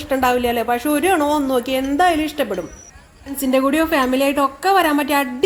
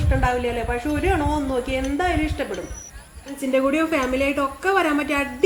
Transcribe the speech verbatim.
ഇഷ്ടമുണ്ടാവില്ലല്ലേ, പക്ഷെ ഒരു എണ്ണോ ഒന്ന് നോക്കി എന്തായാലും ഇഷ്ടപ്പെടും. ഫ്രണ്ട്സിൻ്റെ കൂടെയോ ഫാമിലി ആയിട്ടോ ഒക്കെ വരാൻ പറ്റിയ